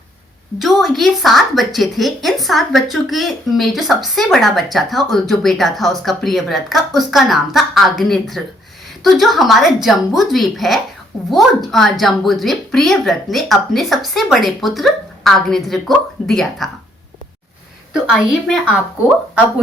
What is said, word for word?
जो ये सात बच्चे थे, इन सात बच्चों के में जो सबसे बड़ा बच्चा था, जो बेटा था उसका प्रियव्रत का, उसका नाम था अग्निध्र। तो जो हमारा जम्बू द्वीप है, वो जम्बू द्वीप प्रियव्रत ने अपने सबसे बड़े पुत्र अग्निध्र को दिया था। तो आइए मैं आपको अब